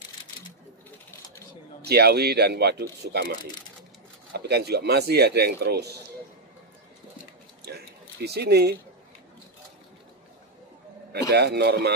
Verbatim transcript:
Ciawi dan Waduk Sukamahi. Tapi kan juga masih ada yang terus. Nah, di sini ada normal